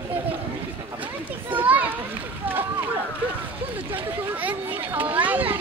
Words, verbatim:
今度ちゃんとこう。